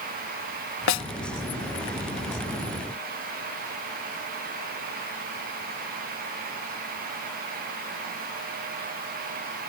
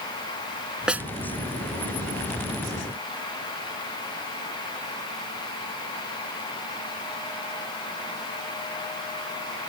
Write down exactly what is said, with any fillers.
(no speech)